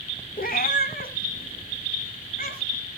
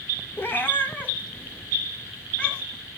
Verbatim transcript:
(no speech)